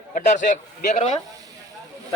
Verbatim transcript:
અઢારસો એક બે કરવા